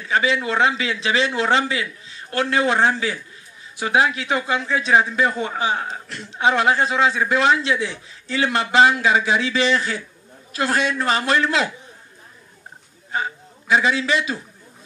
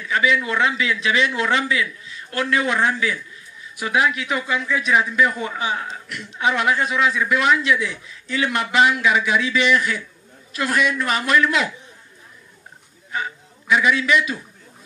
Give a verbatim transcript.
qabeen warran been jabeen warran been onne warran been Sudan kita kan ke jiratin be ho arwala ke sura sir be wanje de ilma bang gargari be khen chuf khen ma mo ilmo gargari betu